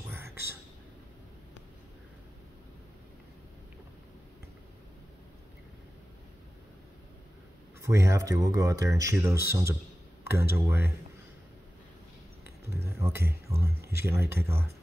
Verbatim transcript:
wax. If we have to, we'll go out there and shoo those sons of guns away. Can't believe that. Okay, hold on. He's getting ready to take off.